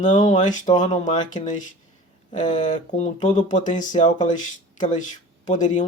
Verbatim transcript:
não as tornam máquinas é, com todo o potencial que elas, que elas poderiam